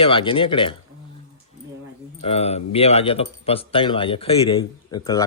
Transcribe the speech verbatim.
બે વાગે નીકળ્યા બે વાગ્યા તો પછી ત્રણ વાગે ખાઈ રહી કલાક